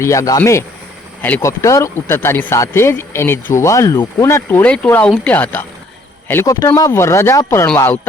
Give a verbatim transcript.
રિયા ગામે હેલિકોપ્ટર ઉતરતાની સાથે જ એને જોવા લોકોના ટોળે ટોળા ઉમટ્યા હતા। હેલિકોપ્ટરમાં વરરાજા પરણવા આવતા